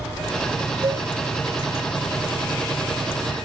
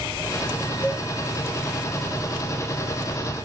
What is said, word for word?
(no speech)